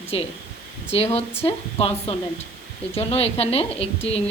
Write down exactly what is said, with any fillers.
J J হচ্ছে consonant, এর জন্য এখানে একটি